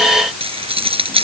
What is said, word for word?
(no speech)